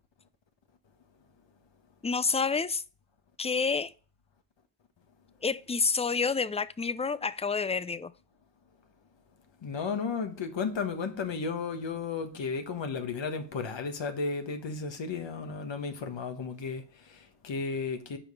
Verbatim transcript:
No sabes qué episodio de Black Mirror acabo de ver, Diego. No, no, que- cuéntame, cuéntame. Yo, yo quedé como en la primera temporada de esa, de, de- de esa serie. No, no, no me he informado como que, que, que